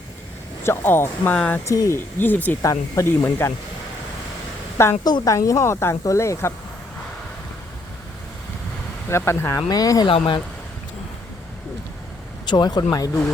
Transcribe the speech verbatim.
จะออกมาที่ยี่สิบสี่ตันพอดีเหมือนกันต่างตู้ต่างยี่ห้อต่างตัวเลขครับและปัญหาแม้ให้เรามาโชว์ให้คนใหม่ดู